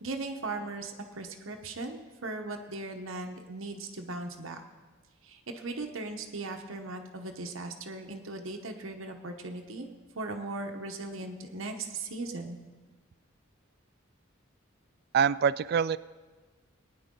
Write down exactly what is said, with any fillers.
giving farmers a prescription for what their land needs to bounce back. It really turns the aftermath of a disaster into a data driven opportunity for a more resilient next season. I'm particularly